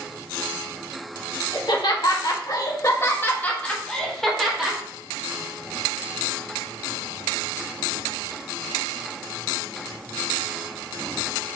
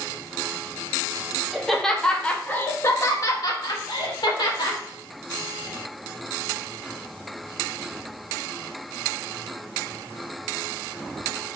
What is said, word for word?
(no speech)